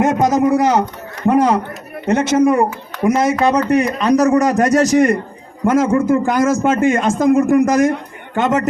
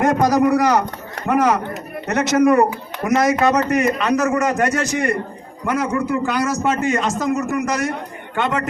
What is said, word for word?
మే పదమూడున మన ఎలక్షన్లు ఉన్నాయి కాబట్టి అందరు కూడా దయచేసి మన గుర్తు కాంగ్రెస్ పార్టీ హస్తం గుర్తు ఉంటుంది కాబట్టి